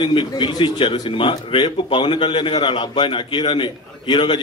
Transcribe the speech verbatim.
మీకు పిలిచి ఇచ్చారు సినిమా. రేపు పవన్ కళ్యాణ్ గారు వాళ్ళ అబ్బాయిని అకీరాని హీరోగా